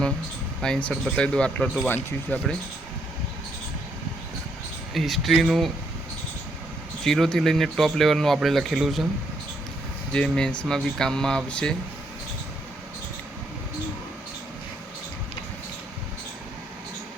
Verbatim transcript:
Answer બતાવી દઉં, આટલો તો વાંચ્યું છે આપણે. હિસ્ટ્રીનું ઝીરોથી લઈને ટોપ લેવલનું આપણે લખેલું છે, જે મેન્સમાં બી કામમાં આવશે.